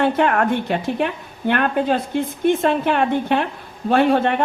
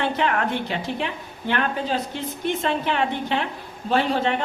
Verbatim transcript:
संख्या अधिक है, ठीक है। यहाँ पे जो किसकी संख्या अधिक है वही हो जाएगा